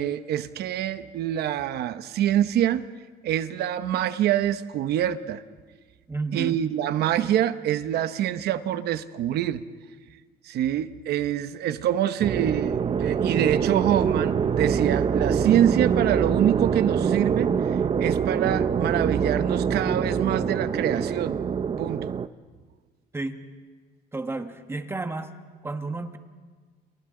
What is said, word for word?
es que la ciencia es la magia descubierta uh-huh. y la magia es la ciencia por descubrir, ¿sí? Es, es como si, y de hecho Hoffman decía, la ciencia para lo único que nos sirve es para maravillarnos cada vez más de la creación, punto. Sí, total. Y es que además, cuando uno